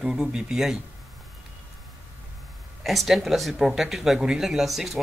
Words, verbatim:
to do B P I. S ten Plus is protected by Gorilla Glass six